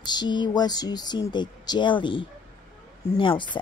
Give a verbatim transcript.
She was using the jelly nail set.